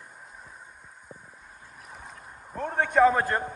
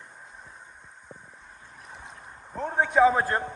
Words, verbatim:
Buradaki amacım